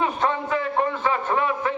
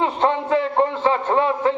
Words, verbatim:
हिंदुस्थानचा एकोणसाठला